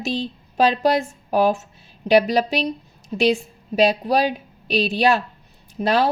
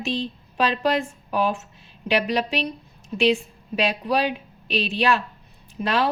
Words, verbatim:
the purpose of developing this backward area. Now